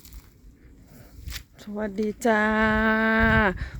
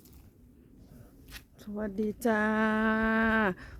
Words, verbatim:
สวัสดีจ้า